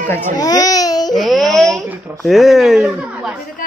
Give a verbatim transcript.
Bukan celik. Eh. Eh.